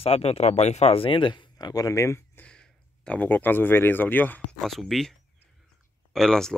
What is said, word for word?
Sabe, eu trabalho em fazenda. Agora mesmo. Tá, vou colocar as ovelhinhas ali, ó. Pra subir. Olha elas lá.